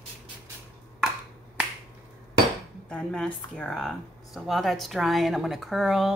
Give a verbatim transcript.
Then mascara. So while that's drying, I'm gonna curl